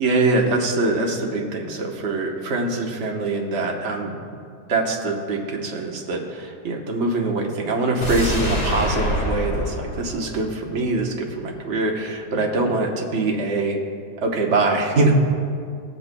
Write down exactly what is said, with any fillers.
Yeah, yeah, that's the that's the big thing. So for friends and family and that, um, that's the big concern is that, you know, the moving away thing. I want to phrase it in a positive way that's like, this is good for me, this is good for my career, but I don't want it to be a okay, bye. You know?